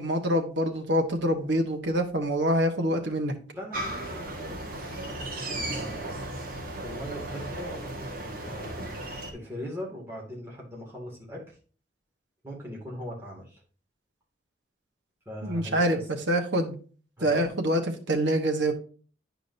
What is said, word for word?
مضرب برضو تقعد تضرب بيض وكده، فالموضوع هياخد وقت منك. لا لا. في الفريزر وبعدين لحد ما اخلص الاكل ممكن يكون هو اتعمل. مش عارف، فهيبقى بس هياخد هيبقى هياخد وقت في التلاجة زي